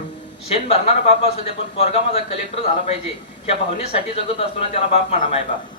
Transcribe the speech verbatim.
शेण भरणारा बाप असू दे, पण पोरगा माझा कलेक्टर झाला पाहिजे ह्या भावनेसाठी जगत असतो ना, त्याला बाप म्हणा माय बाप.